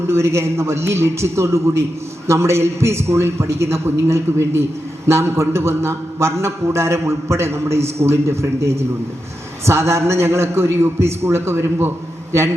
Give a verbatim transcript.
കൊണ്ടുവരിക എന്ന വലിയ ലക്ഷ്യത്തോടു കൂടി നമ്മുടെ എൽ പി സ്കൂളിൽ പഠിക്കുന്ന കുഞ്ഞുങ്ങൾക്ക് വേണ്ടി നാം കൊണ്ടുവന്ന വർണ്ണക്കൂടാരം ഉൾപ്പെടെ നമ്മുടെ ഈ സ്കൂളിൻ്റെ ഫ്രണ്ടേജിലുണ്ട്. സാധാരണ ഞങ്ങളൊക്കെ ഒരു യു പി സ്കൂളൊക്കെ വരുമ്പോൾ രണ്ട്